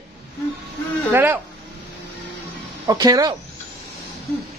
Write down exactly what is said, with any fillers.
ได้แล้วโอเคแล้ว